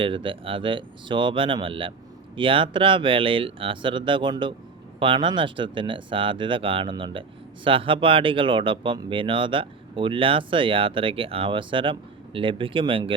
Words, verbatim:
രുത് അത് ശോഭനമല്ല. യാത്രാവേളയിൽ അശ്രദ്ധ കൊണ്ടു പണനഷ്ടത്തിന് സാധ്യത കാണുന്നുണ്ട്. സഹപാഠികളോടൊപ്പം വിനോദ ഉല്ലാസ യാത്രയ്ക്ക് അവസരം ലഭിക്കുമെങ്കിൽ